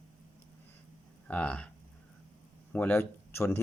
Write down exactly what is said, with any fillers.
อ่ามัวแล้วชนที่